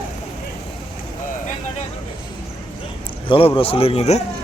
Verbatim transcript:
எவ்வளோ ப்ரோ சொல்லியிருக்கீங்க இது?